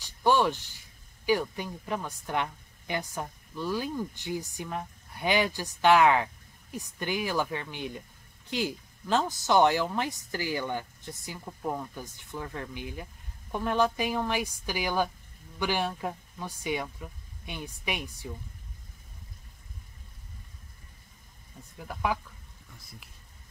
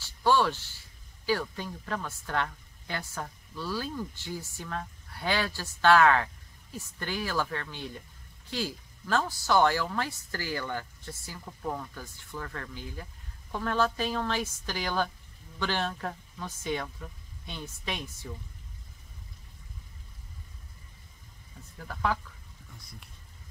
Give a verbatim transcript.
Hoje eu tenho para mostrar essa lindíssima Red Star, estrela vermelha, que não só é uma estrela de cinco pontas de flor vermelha, como ela tem uma estrela branca no centro em stencil. Conseguiu dar foco? Consegui.